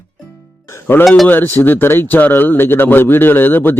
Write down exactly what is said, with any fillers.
Hello viewers, இது திரைச்சாரல். இன்னைக்கு நம்ம வீடியோவில் எதை பற்றி